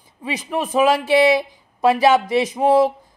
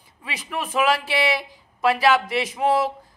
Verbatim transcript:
Vishnu Solanke, Punjab Deshmukh,